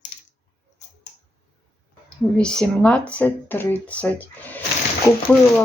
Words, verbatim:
вісімнадцять тридцять. Купила